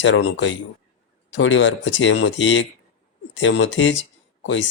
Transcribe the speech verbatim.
વિચારવાનું કહ્યું. થોડી વાર પછી એમાંથી એક તેમાંથી જ કોઈ